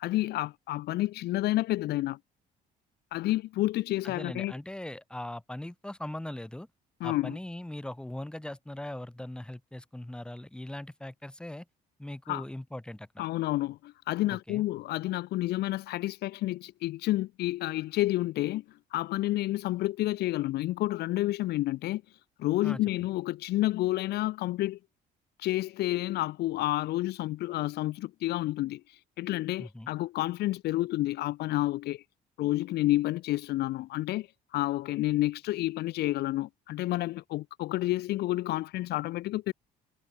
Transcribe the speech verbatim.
అది ఆ ఆ పని చిన్నదైనా, పెద్దదైనా అది పూర్తి అదేలెండి. చేశాకనే అంటే ఆ పనితో సంబంధం లేదు. ఆ హ్మ్. పని మీరు ఒక ఓన్‌గా చేస్తున్నారా? ఎవరిదన్నా హెల్ప్ చేసుకుంటున్నారా? ఇలాంటి ఫ్యాక్టర్సే మీకు ఆ! ఇంపార్టెంట్ అక్కడ. అవునవును. అది నాకు, ఓకే. అది నాకు నిజమైన సాటిస్ఫాక్షన్ ఇచ్ ఇచ్చున్ ఇ ఆహ్, ఇచ్చేది ఉంటే, ఆ పనిని నేను సంతృప్తిగా చేయగలను. ఇంకోటి రెండో విషయం ఏంటంటే, ఆ! రోజుకి నేను చెప్పండి. ఒక చిన్న గోల్ అయినా కంప్లీట్ చేస్తే నాకు ఆ రోజు సంతృ ఆహ్, సంతృప్తిగా ఉంటుంది. ఎట్లంటే హుహు. నాకు కాన్ఫిడెన్స్ పెరుగుతుంది. ఆ పని ఆ! ఓకే. రోజుకి నేను ఈ పని చేస్తున్నాను. అంటే ఆ! ఓకే. నేను నెక్స్ట్ ఈ పని చేయగలను. అంటే మనం ఒక్ ఒకటి చేస్తే ఇంకొకటి కాన్ఫిడెన్స్ ఆటోమేటిక్‌గా పె